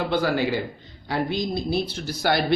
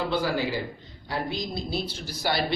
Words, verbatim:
of us are negative, and we needs to decide which